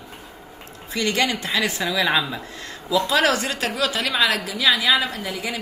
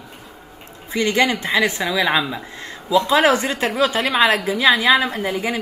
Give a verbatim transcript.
في لجان امتحان الثانويه العامه. وقال وزير التربيه والتعليم على الجميع ان يعلم ان لجان